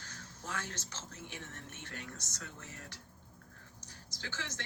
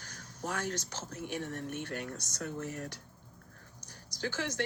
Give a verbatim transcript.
Why are you just popping in and then leaving? It's so weird. It's because they